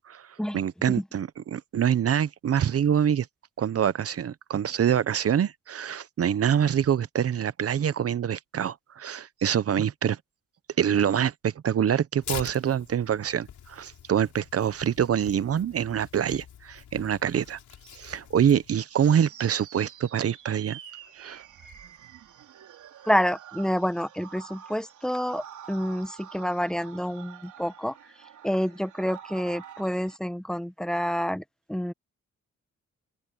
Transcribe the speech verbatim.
Me encanta. n- No hay nada más rico a mí que cuando vacaciones, cuando estoy de vacaciones, no hay nada más rico que estar en la playa comiendo pescado. Eso para mí es, pero es lo más espectacular que puedo hacer durante mis vacaciones. Comer pescado frito con limón en una playa, en una caleta. Oye, ¿y cómo es el presupuesto para ir para allá? Claro, eh, bueno, el presupuesto mm, sí que va variando un poco. Eh, yo creo que puedes encontrar